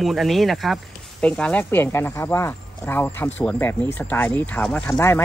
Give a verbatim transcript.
มูลอันนี้นะครับเป็นการแลกเปลี่ยนกันนะครับว่าเราทำสวนแบบนี้สไตล์นี้ถามว่าทำได้ไหม